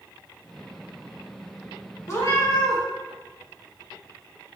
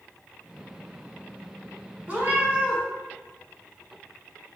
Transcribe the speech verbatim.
(no speech)